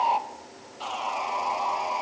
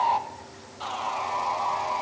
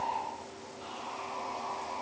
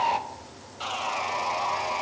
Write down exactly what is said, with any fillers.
(no speech)